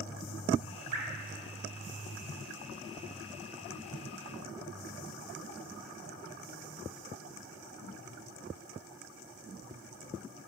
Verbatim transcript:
(no speech)